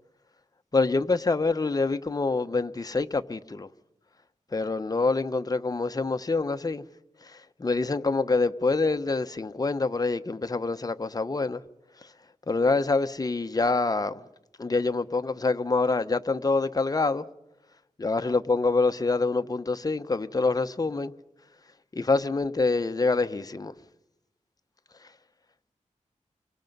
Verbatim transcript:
Bueno, yo empecé a verlo y le vi como veintiséis capítulos, pero no le encontré como esa emoción así. Me dicen como que después del, del cincuenta por ahí que empieza a ponerse la cosa buena, pero nadie sabe si ya un día yo me ponga, pues como ahora ya están todos descargados, yo agarro y lo pongo a velocidad de uno punto cinco, evito los resumen y fácilmente llega lejísimo.